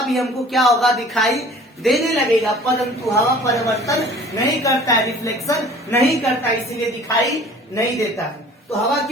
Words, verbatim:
भी हमको क्या होगा, दिखाई देने लगेगा, परंतु हवा परिवर्तन नहीं करता है, रिफ्लेक्शन नहीं करता, इसीलिए दिखाई नहीं देता है। तो हवा